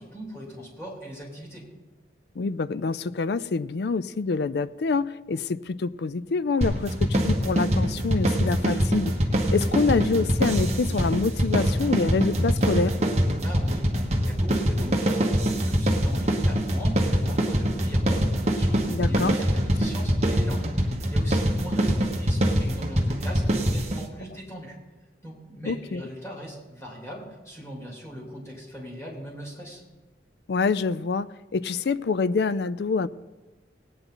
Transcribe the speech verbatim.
surtout pour les transports et les activités. Oui, bah, dans ce cas-là, c'est bien aussi de l'adapter, hein, et c'est plutôt positif, hein, d'après ce que tu dis pour l'attention et aussi la fatigue. Est-ce qu'on a vu aussi un effet sur la motivation ou les résultats scolaires? Ah oui, il y a beaucoup d'ados qui ont plus envie d'apprendre et parfois de lire, surtout les D'accord. matières comme sciences et les langues. Il y a aussi moins d'absentéisme et une ambiance de classe qui est nettement plus détendue. Donc, mais les Ok. résultats restent variables selon bien sûr le contexte familial ou même le stress. Ouais, je vois. Et tu sais, pour aider un ado à